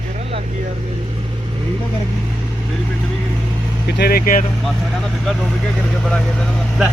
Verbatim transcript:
ਕਿਰਨ ਲੱਗ ਗਈ ਯਾਰ ਮੇਰੀ ਮੇਰੀ ਤਾਂ ਕਰ ਗਈ ਮੇਰੀ ਪਿੰਡ ਵੀ ਗਈ ਕਿੱਥੇ ਦੇਖਿਆ ਤੂੰ ਮਾਸਟਰ ਕਹਿੰਦਾ ਬਿੱਗਾ ਡੁੱਬ ਕੇ ਗਿਰ ਕੇ ਬੜਾ ਖੇਡਦਾ